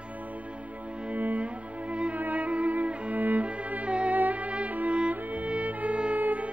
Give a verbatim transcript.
(no speech)